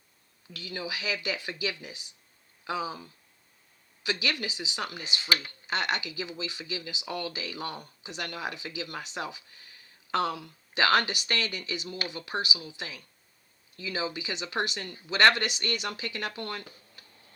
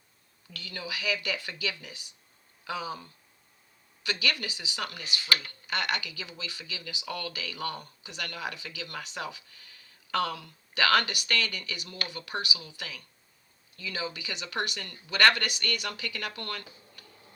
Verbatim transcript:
you know, have that forgiveness. Um, forgiveness is something that's free. I, I could give away forgiveness all day long because I know how to forgive myself. Um, the understanding is more of a personal thing, you know, because a person, whatever this is I'm picking up on,